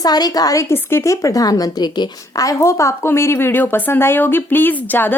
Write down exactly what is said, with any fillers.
सारे कार्य किसके थे? प्रधानमंत्री के। आई होप आपको मेरी वीडियो पसंद आई होगी। प्लीज ज्यादा